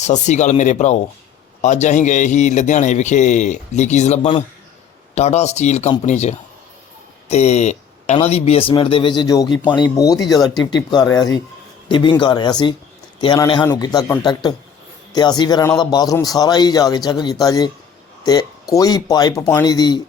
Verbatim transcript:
ਸਤਿ ਸ਼੍ਰੀ ਅਕਾਲ ਮੇਰੇ ਭਰਾਓ। ਅੱਜ ਅਸੀਂ ਗਏ ਸੀ ਲੁਧਿਆਣੇ ਵਿਖੇ ਲੀਕੇਜ ਲੱਭਣ ਟਾਟਾ ਸਟੀਲ ਕੰਪਨੀ 'ਚ, ਤੇ ਇਹਨਾਂ ਦੀ ਬੇਸਮੈਂਟ ਦੇ ਵਿੱਚ ਜੋ ਕਿ ਪਾਣੀ ਬਹੁਤ ਹੀ ਜ਼ਿਆਦਾ ਟਿਪ ਟਿਪ ਕਰ ਰਿਹਾ ਸੀ, ਟਿਪਿੰਗ ਕਰ ਰਿਹਾ ਸੀ, ਤੇ ਇਹਨਾਂ ਨੇ ਸਾਨੂੰ ਕੀਤਾ ਕੰਟੈਕਟ, ਤੇ ਅਸੀਂ ਫਿਰ ਇਹਨਾਂ ਦਾ ਬਾਥਰੂਮ ਸਾਰਾ ਹੀ ਜਾ ਕੇ ਚੈੱਕ ਕੀਤਾ ਜੇ, ਤੇ ਕੋਈ ਪਾਈਪ ਪਾਣੀ ਦੀ